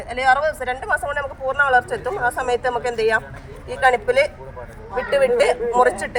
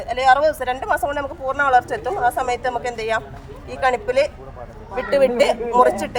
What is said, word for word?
അല്ലെങ്കിൽ അറുപത് ദിവസം രണ്ട് മാസം കൊണ്ട് നമുക്ക് പൂർണ്ണ വളർച്ച എത്തും. ആ സമയത്ത് നമുക്ക് എന്ത് ചെയ്യാം, ഈ കണിപ്പിൽ വിട്ട് വിട്ട് മുറിച്ചിട്ട്